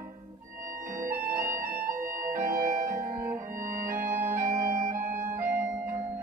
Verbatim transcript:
(no speech)